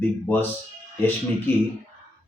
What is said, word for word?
big boss యష్మికి